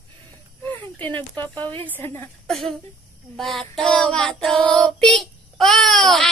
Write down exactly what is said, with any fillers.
Pinagpapawisan na. Bato, bato, pick! Oh!